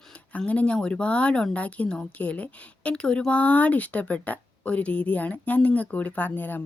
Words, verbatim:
അങ്ങനെ ഞാൻ ഒരുപാട് ഉണ്ടാക്കി നോക്കിയതിൽ എനിക്ക് ഒരുപാട് ഇഷ്ടപ്പെട്ട ഒരു രീതിയാണ് ഞാൻ നിങ്ങൾക്ക് കൂടി പറഞ്ഞുതരാൻ